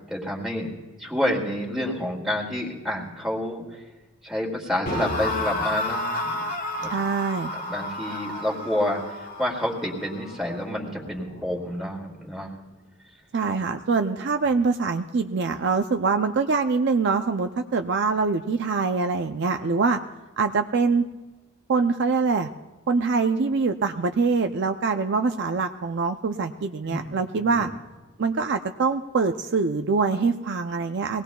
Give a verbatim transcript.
จะทำให้ช่วยในเรื่องของการที่อ่านเขาใช้ภาษาสลับไปสลับมาเนาะใช่บางทีเรากลัวว่าเขาติดเป็นนิสัยแล้วมันจะเป็นปมเนาะเนาะใช่ค่ะส่วนถ้าเป็นภาษาอังกฤษเนี่ยเรารู้สึกว่ามันก็ยากนิดหนึ่งเนาะสมมุติถ้าเกิดว่าเราอยู่ที่ไทยอะไรอย่างเงี้ยหรือว่าอาจจะเป็นคนเขาเรียกอะไรอะคนไทยที่ไปอยู่ต่างประเทศแล้วกลายเป็นว่าภาษาหลักของน้องคือภาษาอังกฤษอย่างเงี้ยเราคิดว่ามันก็อาจจะต้องเปิดสื่อด้วยให้ฟังอะไรเงี้ยอาจ